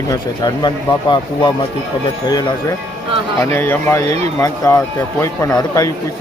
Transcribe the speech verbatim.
હનુમાન બાપા કૂવામાંથી પ્રગટ થયેલા છે અને એમાં એવી માનતા કે કોઈ પણ હડકાયું